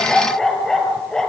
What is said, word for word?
(no speech)